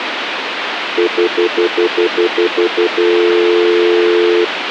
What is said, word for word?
(no speech)